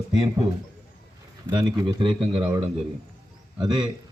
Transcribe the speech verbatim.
తీర్పు దానికి వ్యతిరేకంగా రావడం జరిగింది. అదే